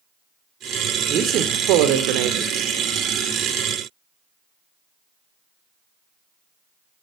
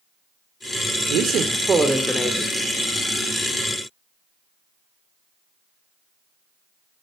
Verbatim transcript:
Listen for information.